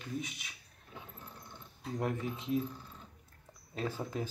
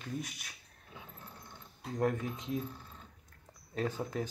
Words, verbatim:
twist e vai ver que essa peça